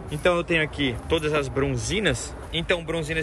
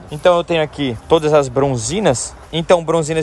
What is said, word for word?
Então eu tenho aqui todas as bronzinas. Então bronzinas